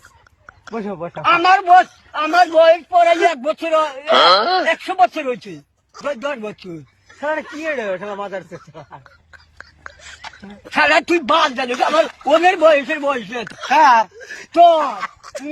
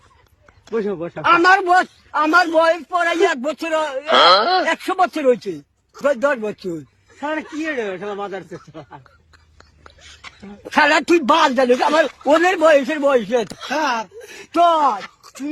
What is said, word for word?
বসো বসো। আমার বয়স আমার বয়স পরে এক বছর একশো বছর হয়েছে, দশ বছর। কি মাদার তুই বাদ জানিস আমার ওদের বয়সের বয়স তোর